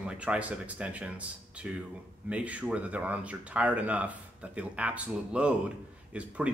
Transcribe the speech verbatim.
like tricep extensions to make sure that their arms are tired enough that the absolute load is pretty